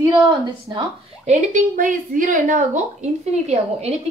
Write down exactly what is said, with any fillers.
zero வந்துச்சுனா anything by zero என்ன ஆகும் infinity ஆகும் anything